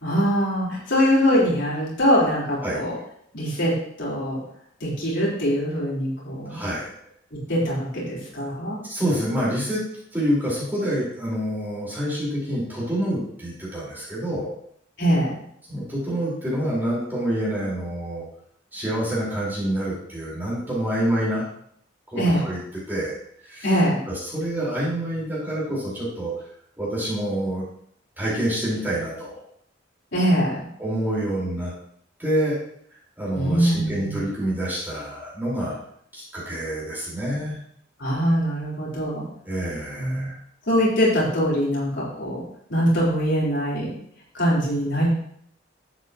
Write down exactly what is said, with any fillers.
ああ、そういう風にやると、なんかはい。こう、リセットできるっていう風にこう、はい。言ってたわけですか？そうですね、まあ、リセットというか、そこであの、最終的に整うって言ってたんですけど、ええ。その整うっていうのが何とも言えないあの、幸せな感じになるっていう、なんとも曖昧なことをええ、言ってて、ええ。だ、それが曖昧だからこそちょっと私も体験してみたいなとええ。思うようになって、あうの、真剣に取りーん。組み出したのがきっかけですね。ああ、なるほど。えうん。え。そう言ってた通り、なんかこう、なんとも言えない感じにな